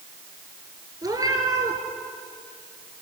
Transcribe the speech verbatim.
(no speech)